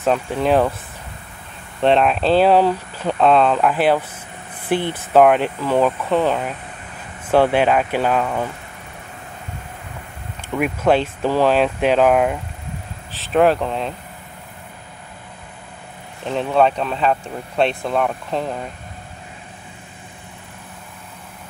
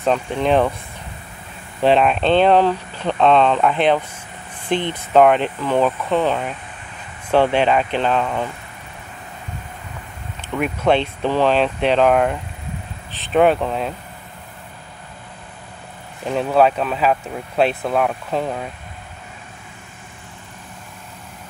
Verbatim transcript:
something else. But I am, um, I have seed started more corn so that I can um, replace the ones that are struggling. And it looks like I'm going to have to replace a lot of corn.